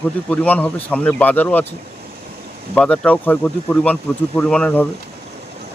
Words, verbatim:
ক্ষতির পরিমাণ হবে। সামনে বাজারও আছে, বাজারটাও ক্ষয়ক্ষতির পরিমাণ প্রচুর পরিমাণের হবে।